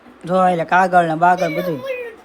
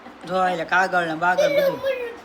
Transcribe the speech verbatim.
જો એટલે કાગળ ને બાગળ બધું